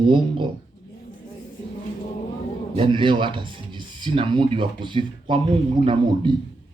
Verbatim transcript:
uongo. Yaani leo hata sina mudi wa kusifu. Kwa Mungu huna mudi.